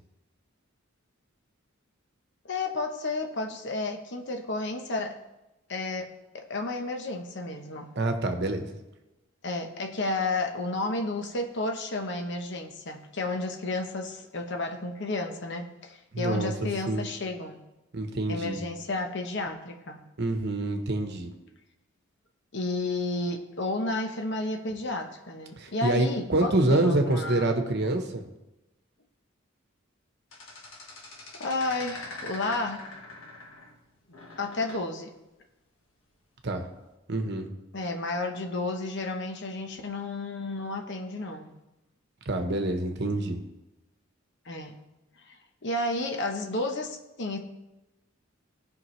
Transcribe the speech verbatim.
É, pode ser, pode ser. É, que intercorrência é, é uma emergência mesmo. Ah, tá, beleza. É, é que é, o nome do setor chama emergência, que é onde as crianças, eu trabalho com criança, né? E é onde as Nossa, crianças sim. chegam, Entendi. emergência pediátrica. Uhum, entendi. E, ou na enfermaria pediátrica, né? E E aí, aí, quando quantos tem anos é considerado alguma. criança? Ai, lá até doze. Tá. Uhum. É, maior de doze geralmente a gente não, não atende, não. Tá, beleza, entendi. É. E aí, às vezes doze, assim,